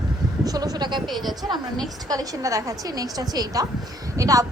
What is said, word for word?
ষোলোশো টাকায় পেয়ে যাচ্ছেন। আমরা নেক্সট কালেকশনটা দেখাচ্ছি। নেক্সট আছে এইটা, এটা